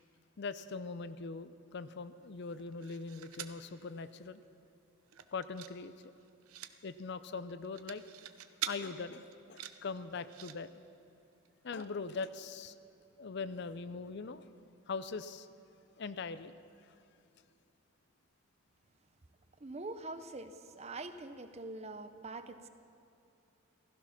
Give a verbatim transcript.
That's the moment you confirm you're you know living with you know supernatural cotton creature. It knocks on the door like, "Are you done? Come back to bed." And bro, that's when uh, we move, you know, houses entirely. Move houses. I think it'll uh, pack its